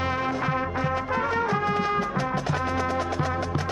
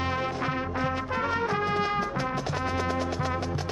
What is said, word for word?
(no speech)